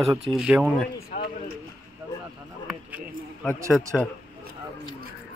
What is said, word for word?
सोची गेहूँ में। अच्छा अच्छा